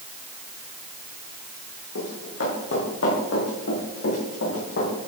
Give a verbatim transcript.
(no speech)